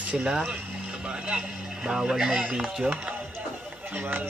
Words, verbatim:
sila, bawal mag video.